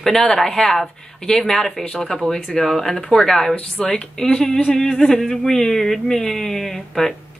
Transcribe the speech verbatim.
But now that I have, I gave Matt a facial a couple weeks ago, and the poor guy was just like, it's weird, me. But